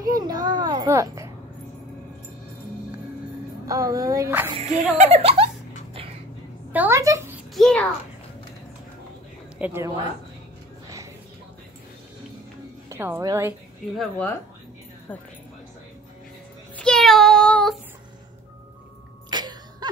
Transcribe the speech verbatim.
You're not. Look. Oh, they're like Skittles. They're like a Skittles. It didn't work. Oh, really? You have what? Look. Skittles!